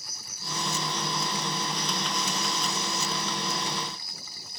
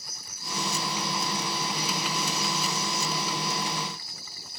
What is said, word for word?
(no speech)